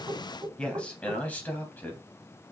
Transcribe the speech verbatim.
Yes, and I stopped it